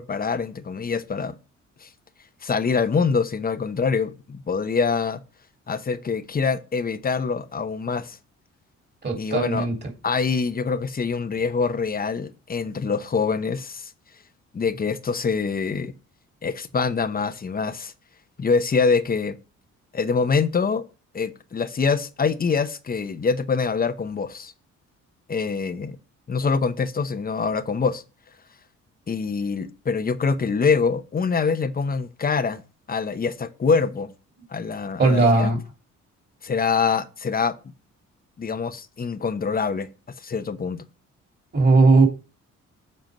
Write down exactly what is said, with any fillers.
preparar, entre comillas, para salir al mundo, sino al contrario, podría hacer que quieran evitarlo aún más. Y bueno, Totalmente. hay, yo creo que sí hay un riesgo real entre los jóvenes de que esto se expanda más y más. Yo decía de que eh, de momento eh, las I As, hay I As que ya te pueden hablar con voz, eh, no solo con texto, sino ahora con voz. Y, pero yo creo que luego, una vez le pongan cara a la, y hasta cuerpo a la, a la I A, Hola. será, será, digamos, incontrolable hasta cierto punto.